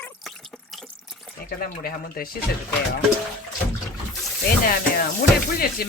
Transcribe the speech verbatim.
그러니까 난 물에 한 번 더 씻어줄게요. 왜냐하면 물에 불렸지만